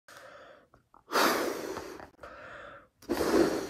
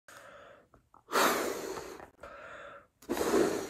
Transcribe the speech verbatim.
(no speech)